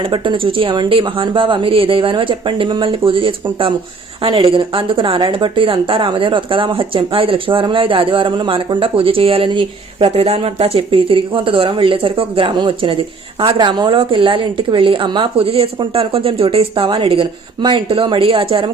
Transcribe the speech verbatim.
నారాయణభట్టును చూచి, ఏమండి మహానుభావ, మీరు ఏ దైవానివో చెప్పండి, మిమ్మల్ని పూజ చేసుకుంటాము అని అడిగాను. అందుకు నారాయణభట్టు, ఇదంతా రామదేవ వ్రతకథా మహత్యం. ఐదు లక్షవారంలో ఐదు ఆదివారములు మానకుండా పూజ చేయాలని వ్రతవిధానం అంతా చెప్పి తిరిగి కొంత దూరం వెళ్లేసరికి ఒక గ్రామం వచ్చినది. ఆ గ్రామంలో ఒక ఇల్లాలి ఇంటికి వెళ్లి, అమ్మా పూజ చేసుకుంటాను, కొంచెం చోటు ఇస్తావా అని అడిగాను. మా ఇంటిలో మడి ఆచారం